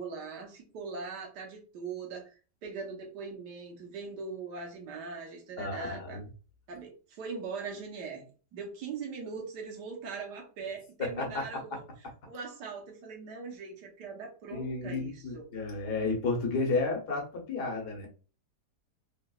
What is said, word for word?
Lá, ficou lá a tarde toda, pegando depoimento, vendo as imagens, tarará, Ah. sabe. Foi embora a GNR. Deu quinze minutos, eles voltaram a pé e terminaram o o assalto. Eu falei: "Não, gente, é piada pronta Isso, isso". cara. É, em português já é prato para piada, né.